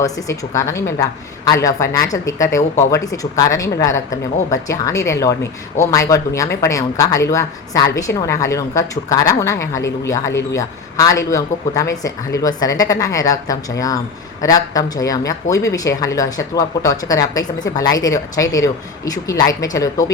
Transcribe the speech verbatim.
से छुटकारा नहीं मिल रहा, हाल फाइनेंशियल दिक्कत है, वो पॉवर्टी से छुटकारा नहीं मिल रहा रक्त में, वो बच्चे आ नहीं रहे लॉर्ड में, ओ माय गॉड दुनिया में पड़े हैं, उनका हालेलुया सैल्वेशन होना है, हालेलुया उनका छुटकारा होना है, हालेलुया हालेलुया हालेलुया उनको खुदा में हालेलुया सरेंडर करना है। रक्तम जयम रक्तम जयम या कोई भी विषय हालेलुया, शत्रु आपको टॉर्चर करे, आप कई समय से भलाई दे रहे हो, अच्छाई दे रहे हो, यीशु की लाइट में चले हो तो भी